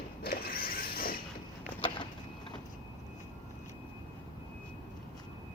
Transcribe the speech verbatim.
(no speech)